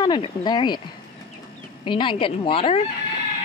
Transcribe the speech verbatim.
There you. Are you not getting water?